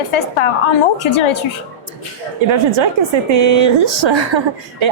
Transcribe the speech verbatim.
Fest par un mot, que dirais-tu ? Eh ben, je dirais que c'était riche et